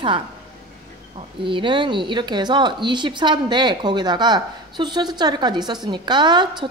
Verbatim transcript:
사. 어, 일은 이. 이렇게 해서 이십사인데 거기다가 소수 첫 자리까지 있었으니까 첫